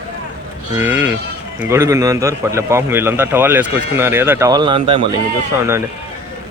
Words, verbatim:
గొడుగు ఉన్నంత వరకు అట్లా పాపం వీళ్ళంతా టవాల్ వేసుకొచ్చుకున్నారు. ఏదో టవాల్ నాంతాయి మళ్ళీ ఇంక చూస్తూ ఉండండి.